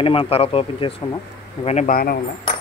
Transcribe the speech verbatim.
ఇవన్నీ మనం తర్వాత ఓపెన్ చేసుకుందాం. ఇవన్నీ బాగానే ఉన్నాయి.